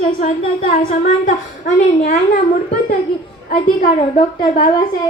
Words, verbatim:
સ્વતંત્રતા, સમાનતા અને ન્યાયના મૂળભૂત અધિકારો ડૉક્ટર બાબા સાહેબ